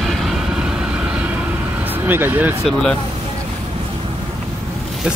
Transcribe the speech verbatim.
Me cayó en el celular.